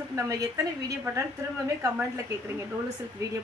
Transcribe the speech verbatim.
நம்ம எத்தனை வீடியோ போட்டாலும் திரும்பவே கமெண்ட்ல கேக்குறீங்க டோலோ சில்க் வீடியோ